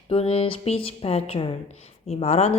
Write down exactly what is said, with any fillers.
또는 speech pattern, 이 말하는